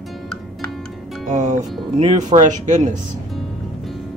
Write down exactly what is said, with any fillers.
of new fresh goodness.